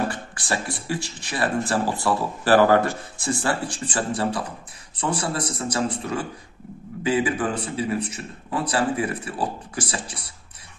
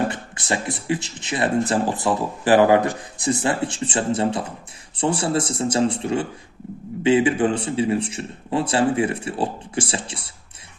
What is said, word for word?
qırx səkkiz, ilk iki ədədin cəmi otuz altı bərabərdir. Silsəm ilk üç ədədin cəmi tapın. Son səndə silsəm cəmi üstürü B bir bölünsün bir minus ikidir. Onun cəmi veribdir qırx səkkiz.